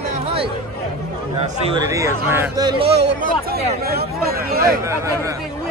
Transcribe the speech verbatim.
Y'all see what it is, man. Stay loyal with my team, man.